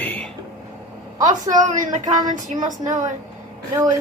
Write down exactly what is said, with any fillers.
Also, in the comments, you must know it. Know it.